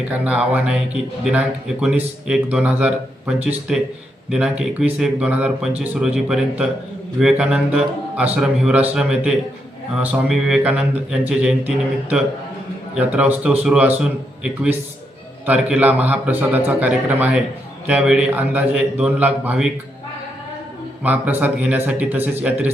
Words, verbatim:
नागरिकांना आव्हान आहे की दिनांक एकोणीस एक दोन हजार पंचवीस ते दिनांक एकवीस एक दोन हजार पंचवीस रोजीपर्यंत विवेकानंद आश्रम हिवराश्रम येथे स्वामी विवेकानंद यांच्या जयंतीनिमित्त यात्रा उत्सव सुरू असून एकवीस तारखेला महाप्रसादाचा कार्यक्रम आहे। त्यावेळी अंदाजे दोन लाख भाविक महाप्रसाद घेण्यासाठी तसेच यात्रे